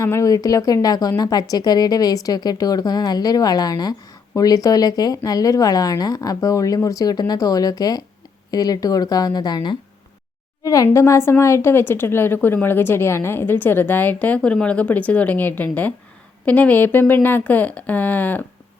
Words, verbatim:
നമ്മൾ വീട്ടിലൊക്കെ ഉണ്ടാക്കുന്ന പച്ചക്കറിയുടെ വേസ്റ്റൊക്കെ ഇട്ട് കൊടുക്കുന്ന നല്ലൊരു വളമാണ്. ഉള്ളിത്തോലൊക്കെ നല്ലൊരു വളമാണ്. അപ്പോൾ ഉള്ളി മുറിച്ച് കിട്ടുന്ന തോലൊക്കെ ഇതിലിട്ട് കൊടുക്കാവുന്നതാണ്. രണ്ട് മാസമായിട്ട് വെച്ചിട്ടുള്ള ഒരു കുരുമുളക് ചെടിയാണ്. ഇതിൽ ചെറുതായിട്ട് കുരുമുളക് പിടിച്ചു തുടങ്ങിയിട്ടുണ്ട്. പിന്നെ വേപ്പിൻ പിണ്ണാക്ക്